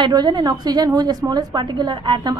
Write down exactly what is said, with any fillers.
hydrogen and oxygen whose smallest particular atom